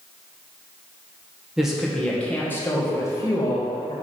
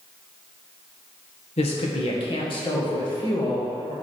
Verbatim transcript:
This could be a camp stove with fuel, or